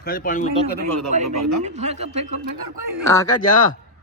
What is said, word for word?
ਕਦੇ ਪਾਣੀ ਉਦੋਂ ਕਦੇ ਵਗਦਾ ਉਦੋਂ ਵਗਦਾ ਆ ਕਾ ਜਾ